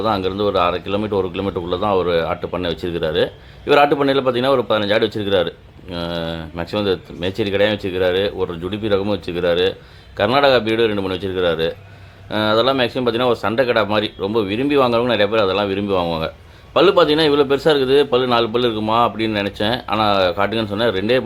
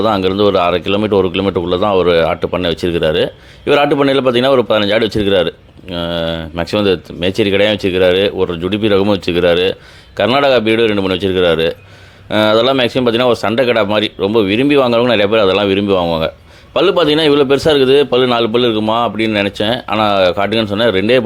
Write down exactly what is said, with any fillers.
தான் அங்கேருந்து ஒரு அரை கிலோமீட்டர் ஒரு கிலோமீட்டருக்குள்ளே தான் அவர் ஆட்டு பண்ணை வச்சுருக்கிறாரு. இவர் ஆட்டு பண்ணையில் பார்த்திங்கன்னா ஒரு பதினஞ்சு ஆடு வச்சுருக்கிறாரு. மேக்ஸிமம் இந்த மேச்சேரி கடையும் வச்சுருக்கிறாரு, ஒரு ஜுடிபி ரகமும் வச்சுருக்கிறாரு, கர்நாடகா பீடும் ரெண்டு மூணு வச்சுருக்கிறாரு. அதெல்லாம் மேக்ஸிமம் பார்த்திங்கன்னா ஒரு சண்டை கடை மாதிரி ரொம்ப விரும்பி வாங்குறவங்க நிறைய பேர் அதெல்லாம் விரும்பி வாங்குவாங்க. பல் பார்த்திங்கன்னா இவ்வளோ பெருசாக இருக்குது, பல் நாலு பல் இருக்குமா அப்படின்னு நினச்சேன். ஆனால் காட்டுங்கன்னு சொன்னேன், ரெண்டே